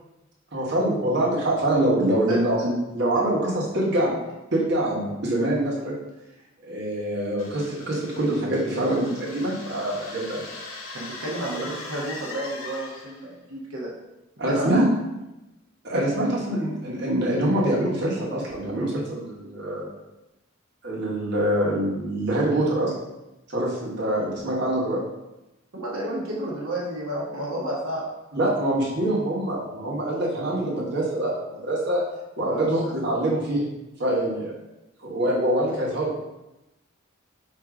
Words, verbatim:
هو فعلا والله عندك حق فعلا. لو لو لو لو عملوا قصص ترجع ترجع بزمان مثلا، آه، قصه قصه كل الحاجات دي فعلا القديمه آه، جامده قوي. كان بيتكلم عن مدرسة هاري بوتر باين، اللي هو فيلم جديد كده، انا بيتكلم عن سمعت الموضوع. انا سمعت اصلا ان ان ان إن هم بيعملوا مسلسل، اصلا بيعملوا مسلسل لل- لل- لهاري بوتر اصلا. مش عارف انت انت سمعت عنه ولا لا؟ هما تقريبا كبروا دلوقتي بقى، الموضوع بقى صعب. لا، ما هو مش ليهم هم، ما هم قال لك هنعمل المدرسه بقى مدرسه اه واولادهم بالظبط. بيتعلموا فيها، فيعني و- وولك هيظهروا.